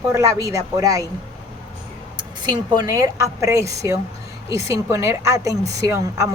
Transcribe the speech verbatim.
por la vida por ahí sin poner aprecio y sin poner atención a